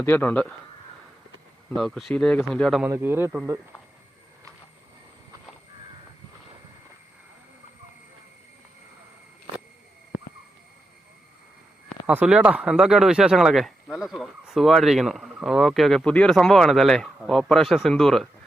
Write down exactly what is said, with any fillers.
എത്തിയിട്ടുണ്ട്. ഉണ്ടോ കൃഷിയിലേക്ക് സുനിലേട്ടൻ വന്ന് കയറിയിട്ടുണ്ട്. ആ സുനിലേട്ടാ, എന്തൊക്കെയാണ് വിശേഷങ്ങളൊക്കെ? നല്ല സുഖം, സുഖമായിട്ടിരിക്കുന്നു. Okay okay. പുതിയൊരു സംഭവമാണിതല്ലേ, ഓപ്പറേഷൻ സിന്ദൂർ.